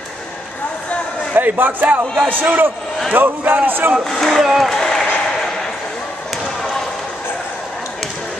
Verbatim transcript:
Hey, box out. Who got a shooter? No, who got a shooter?